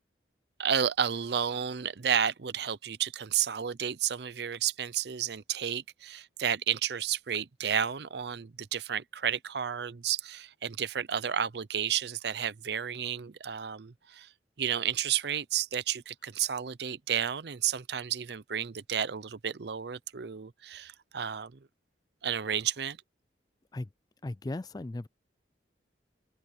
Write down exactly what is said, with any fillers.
A a loan that would help you to consolidate some of your expenses and take that interest rate down on the different credit cards and different other obligations that have varying, um, you know, interest rates that you could consolidate down and sometimes even bring the debt a little bit lower through, um, an arrangement. I I guess I never